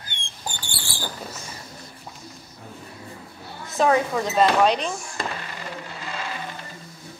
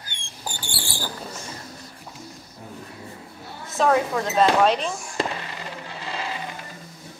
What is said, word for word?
Sorry for the bad lighting.